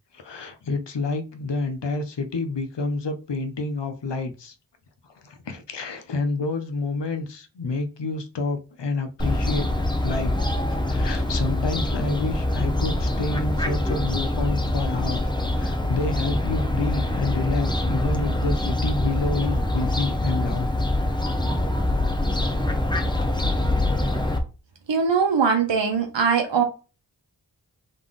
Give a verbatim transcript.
It's like the entire city becomes a painting of lights, and those moments make you stop and appreciate life. Sometimes I wish I could stay in such a viewpoint for hours. They help you breathe and relax even if the city below is busy and loud. You know, one thing I